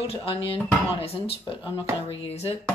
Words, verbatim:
Onion, mine isn't, but I'm not going to reuse it.